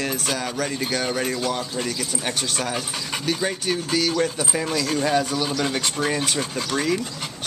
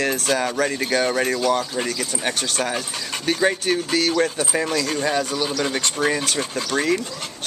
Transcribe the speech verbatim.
is uh, ready to go, ready to walk, ready to get some exercise. It'd be great to be with a family who has a little bit of experience with the breed.